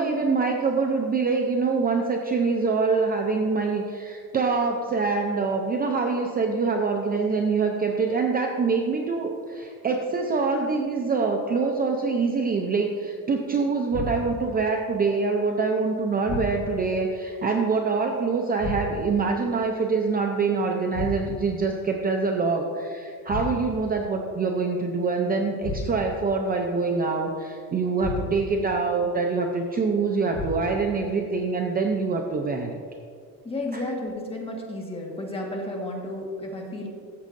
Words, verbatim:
Even my cupboard would be like, you know, one section is all having my tops, and uh, you know how you said you have organized and you have kept it, and that make me to access all these uh, clothes also easily, like to choose what I want to wear today or what I want to not wear today, and what all clothes I have. Imagine now if it is not been organized and it is just kept as a log, how will you know that what you're going to do? And then extra effort while going out, you have to take it out and you have to choose, you have to iron everything, and then you have to wear it. Yeah, exactly. It's very much easier. For example, if I want to, if I feel